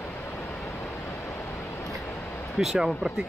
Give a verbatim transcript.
Qui siamo praticamente